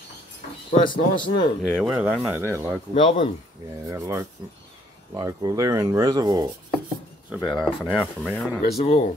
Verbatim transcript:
Well, that's nice, isn't it? Yeah, where are they, mate? They're local. Melbourne. Yeah, they're lo local. They're in Reservoir. It's about half an hour from here, isn't it? Reservoir.